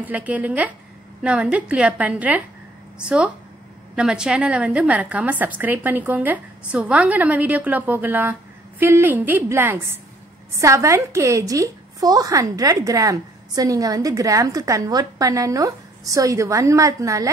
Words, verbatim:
கேளுங்க, நான் வந்து கிளியர் பண்றேன். சோ நம்ம சேனலை வந்து மறக்காம சப்ஸ்கிரைப் பண்ணிக்கோங்க. சோ வாங்க நம்ம வீடியோக்குள்ள போகலாம். fill in the blanks. seven kilograms four hundred grams. So நீங்க வந்து கிராம்க்கு கன்வர்ட் பண்ணனும். சோ இது one மார்க்னால